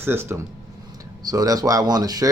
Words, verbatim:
system. So that's why I want to share